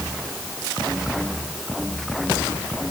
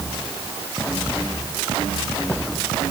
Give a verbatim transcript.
(no speech)